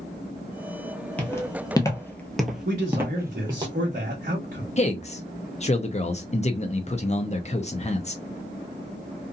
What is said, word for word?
We desire this or that outcome. Pigs! Shrilled the girls, indignantly putting on their coats and hats.